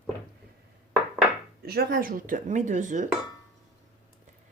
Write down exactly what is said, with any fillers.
Je rajoute mes deux œufs.